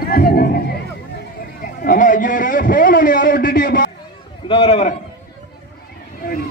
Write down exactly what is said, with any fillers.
ஆமா ஐயோ போன் ஒண்ணு யாரோ விட்டுட்டியப்பா. இந்த வர வர